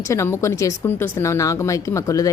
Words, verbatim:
నమ్ముకొని చేసుకుంటూ వస్తున్నాం నాగమ్మకి మా కులదైవం.